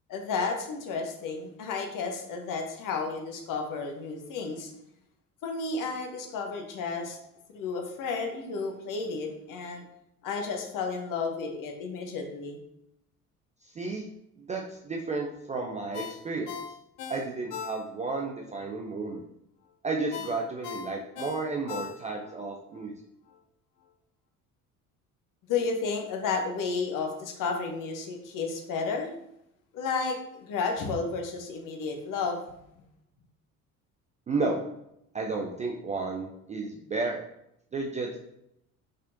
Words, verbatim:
That's interesting. I guess that's how you discover new things. For me, I discovered jazz through a friend who played it, and I just fell in love with it immediately. See, that's different from my experience. I didn't have one defining moment. I just gradually liked more and more types of music. Do you think that way of discovering music is better? Like gradual versus immediate love? No, I don't think one is better. They're just